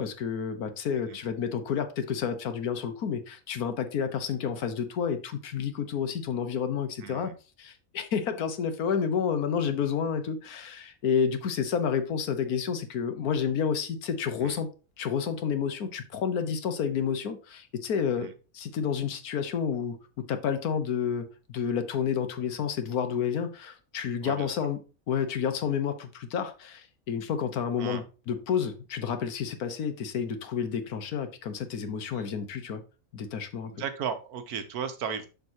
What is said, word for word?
Parce que, bah, tu sais, heu, tu vas te mettre en colère, peut-être que ça va te faire du bien sur le coup, mais tu vas impacter la personne qui est en face de toi et tout le public autour aussi, ton environnement et Mmh. cetera. Et la personne elle fait: «Ouais, mais bon, heu, maintenant j'ai besoin et tout». Et du coup, c'est ça ma réponse à ta question, c'est que moi j'aime bien aussi, tu sais, tu ressens tu ressens ton émotion, tu prends de la distance avec l'émotion et tu sais, Mmh. heu, si tu es dans une situation où où tu as pas le temps de de la tourner dans tous les sens et de voir d'où elle vient, tu Ouais, gardes bien en ça sûr. en ouais, tu gardes ça en mémoire pour plus tard et une fois quand tu as un Mmh. moment de pause, tu te rappelles ce qui s'est passé, tu essayes de trouver le déclencheur et puis comme ça tes émotions elles viennent plus, tu vois? Détachement un peu. D'accord, OK. Toi, ça t'arrive